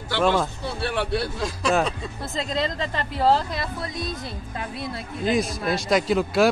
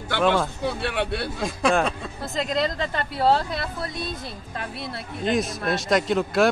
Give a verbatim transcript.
Tá Vamos lá. Esconder lá dentro, né? Tá. O segredo da tapioca é a foligem que tá vindo aqui. Isso, a gente tá aqui no campo.